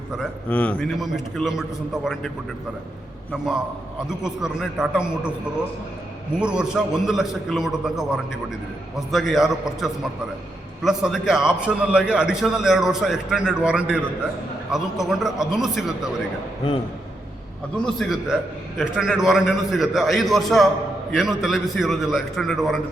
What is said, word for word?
Minimum ಇಷ್ಟು kilometres ಅಂತ warranty ಕೊಟ್ಟಿರ್ತಾರೆ. ನಮ್ಮ ಅದಕ್ಕೋಸ್ಕರನೇ ಟಾಟಾ ಮೋಟರ್ಸ್ನವರು ಮೂರು ವರ್ಷ ಒಂದು ಲಕ್ಷ ಕಿಲೋಮೀಟರ್ ತನಕ ವಾರಂಟಿ ಕೊಟ್ಟಿದ್ದೀವಿ ಹೊಸದಾಗಿ ಯಾರು ಪರ್ಚೇಸ್ ಮಾಡ್ತಾರೆ. ಪ್ಲಸ್ ಅದಕ್ಕೆ ಆಪ್ಷನಲ್ ಆಗಿ ಅಡಿಷನಲ್ ಎರಡು ವರ್ಷ ಎಕ್ಸ್ಟೆಂಡೆಡ್ ವಾರಂಟಿ ಇರುತ್ತೆ, ಅದು ತೊಗೊಂಡ್ರೆ ಅದನ್ನು ಸಿಗುತ್ತೆ ಅವರಿಗೆ, ಅದನ್ನು ಸಿಗುತ್ತೆ, ಎಕ್ಸ್ಟೆಂಡೆಡ್ ವಾರಂಟಿನೂ ಸಿಗುತ್ತೆ. ಐದು ವರ್ಷ ಏನೂ ತಲೆಬಿಸಿ ಇರೋದಿಲ್ಲ ಎಕ್ಸ್ಟೆಂಡೆಡ್ ವಾರಂಟಿ